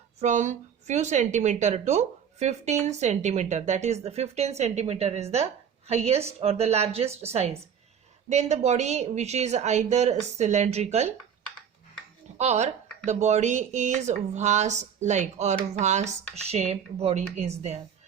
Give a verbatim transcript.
from few centimeter to fifteen centimeter. That is, the fifteen centimeter is the highest or the largest size. Then the body which is either cylindrical or the body is vase like or vase shaped body is there.